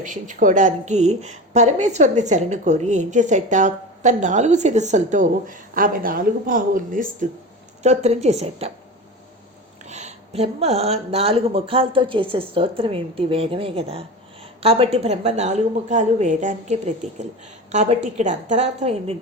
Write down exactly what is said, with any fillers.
రక్షించుకోవడానికి పరమేశ్వరుని శరణు కోరి ఏం చేశాట, తన నాలుగు శిరస్సులతో ఆమె నాలుగు బాహువుల్ని స్తోత్రం చేసేట. బ్రహ్మ నాలుగు ముఖాలతో చేసే స్తోత్రం ఏమిటి? వేదమే కదా. కాబట్టి బ్రహ్మ నాలుగు ముఖాలు వేదానికే ప్రతీకలు. కాబట్టి ఇక్కడ అంతరార్థం ఏంటంటే